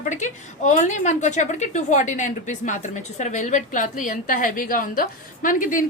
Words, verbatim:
ఇప్పటికి ఓన్లీ మనకు వచ్చేప్పటికి టూ ఫార్టీ నైన్ రూపీస్ మాత్రమే. చూసారా వెల్వెట్ క్లాత్ ఎంత హెవీగా ఉందో. మనకి దీని